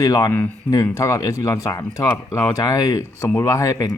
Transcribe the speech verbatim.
เอพิซิลอนหนึ่งเท่ากับเอพิซิลอนสามเท่ากับเราจะให้สมมุติว่าให้เป็น